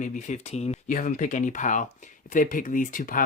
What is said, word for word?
maybe fifteen. You have them pick any pile. If they pick these two piles,